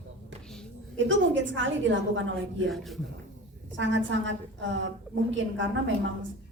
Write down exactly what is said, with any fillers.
Itu mungkin sekali dilakukan oleh dia gitu. Sangat-sangat uh, mungkin karena memang